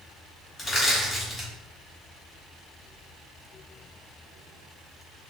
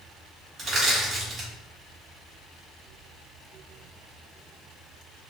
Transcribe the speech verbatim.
(no speech)